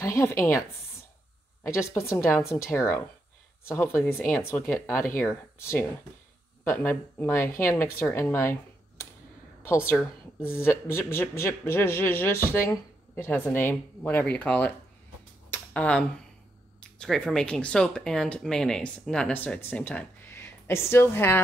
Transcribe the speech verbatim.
I have ants. I just put some down some taro. So hopefully these ants will get out of here soon. But my, my hand mixer and my pulser zip, zip, zip, zip, zip, zip, zip thing, it has a name, whatever you call it. Um, it's great for making soap and mayonnaise, not necessarily at the same time. I still have